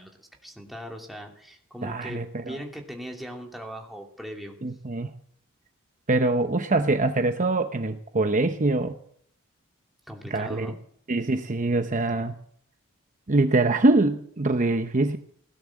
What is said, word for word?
lo tienes que presentar, o sea, como Dale, que pero vieran que tenías ya un trabajo previo. sí, sí. Pero, uy, hace- hacer eso en el colegio, Complicado, ¿no? dale. Sí, sí, sí, o sea, literal, re difícil.